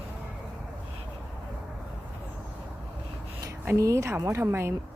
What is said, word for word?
อันนี้ถามว่าทำไม